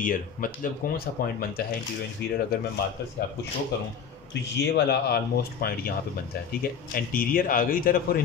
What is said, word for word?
Inferior, मतलब कौन सा पॉइंट बनता है एंटीरियर इंफीरियर। अगर मैं मार्कर से आपको शो करूँ तो ये वाला ऑलमोस्ट पॉइंट यहाँ पे बनता है, ठीक है। एंटीरियर आगे की तरफ और